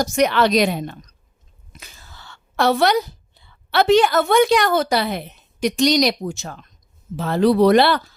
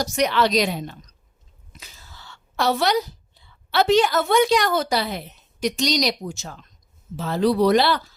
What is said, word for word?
सबसे आगे रहना। अव्वल, अब ये अव्वल क्या होता है? तितली ने पूछा। भालू बोला,